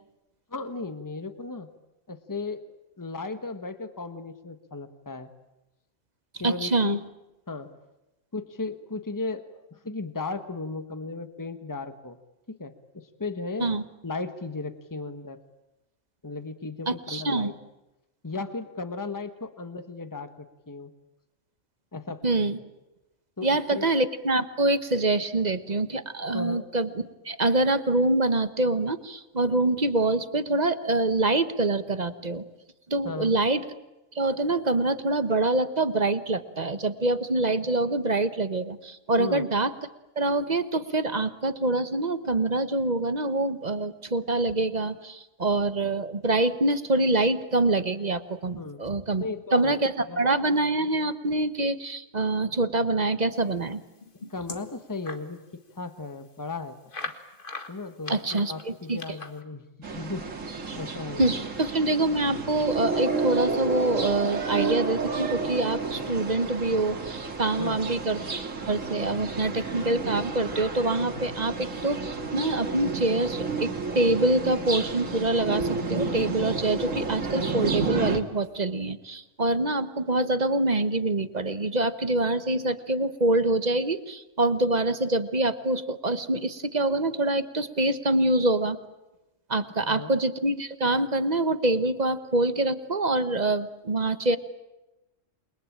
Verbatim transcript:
हाँ, नहीं मेरे को ना ऐसे लाइट और ब्राइट का कॉम्बिनेशन अच्छा लगता है कि मतलब अच्छा। कि हाँ, कुछ कुछ चीजें जैसे कि डार्क रूम हो, कमरे में पेंट डार्क हो, ठीक है, उस पे जो है हाँ। लाइट चीजें रखी हो अंदर, मतलब कि चीजों का कलर अच्छा। लाइट, या फिर कमरा लाइट हो अंदर चीजें डार्क रखी हो, ऐसा पसंद है। हम्म। तो यार पता उससे है, लेकिन मैं आपको एक सजेशन देती हूँ कि अ, हाँ हाँ कब अगर आप रूम बनाते हो ना और रूम की वॉल्स पे थोड़ा लाइट कलर कराते हो, तो हाँ लाइट क्या होता है ना, कमरा थोड़ा बड़ा लगता है, ब्राइट लगता है, जब भी आप उसमें लाइट जलाओगे ब्राइट लगेगा। और अगर हम्म डार्क कलर कराओगे तो फिर आपका थोड़ा सा ना कमरा जो होगा ना वो अ, छोटा लगेगा, और ब्राइटनेस थोड़ी लाइट कम लगेगी आपको। कम हम्म अ, कम नहीं तो कमरा कैसा कमरा बड़ा बनाया है आपने कि अ, छोटा बनाया, कैसा बनाया? कमरा तो सही है, मतलब ठीक ठाक है, बड़ा है काफी, है ना, तो उसमें अच्छा, काफी स्पेस चीजें ठीक आ है। जाएंगी ऐसा है। हम्म, तो फिर देखो मैं आपको अ, एक थोड़ा सा वो आइडिया दे सकती हूँ, क्योंकि आप स्टूडेंट भी हो, काम वाम भी करते हो घर से, अब अपना टेक्निकल काम करते हो, तो वहां पे आप एक तो ना अपनी चेयर्स, एक टेबल का पोर्शन पूरा लगा सकते हो, टेबल और चेयर जो कि आजकल फोल्डेबल वाली बहुत चली हैं। और ना आपको बहुत ज्यादा वो महंगी भी नहीं पड़ेगी, जो आपकी दीवार से ही सट के वो फोल्ड हो जाएगी। और दोबारा से जब भी आपको उसको, और इसमें इससे क्या होगा ना, थोड़ा एक तो स्पेस कम यूज होगा आपका। हाँ आपको जितनी देर काम करना है वो टेबल को आप खोल के रखो, और वहां चेयर